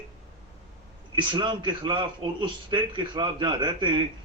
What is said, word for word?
इस्लाम के खिलाफ और उस स्टेट के खिलाफ जहाँ रहते हैं